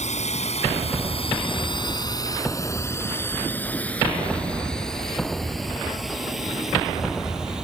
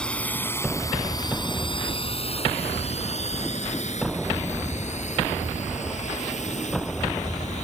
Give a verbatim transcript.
(no speech)